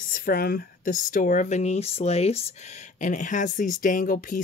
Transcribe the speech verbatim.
from the store, Venice Lace, and it has these dangle pieces